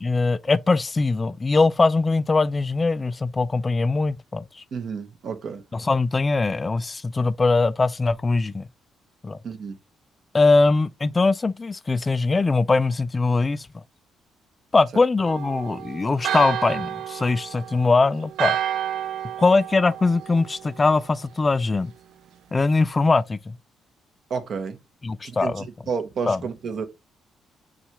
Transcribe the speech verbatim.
eh, é parecido. E ele faz um bocadinho de trabalho de engenheiro, eu sempre o acompanhei muito, pronto. Uhum, ok. Ele só não tem a, a licenciatura para, para assinar como engenheiro. Pronto. Uhum, Ahm, então eu sempre disse que queria ser engenheiro, e o meu pai me incentivou a isso. Pá, Pá, certo. quando eu estava, pá, no sexto, sétimo ano, pá, qual é que era a coisa que eu me destacava face a toda a gente? Era na informática. Ok. Eu gostava, Entendi. pá, Pó- gostava. Pós-computador.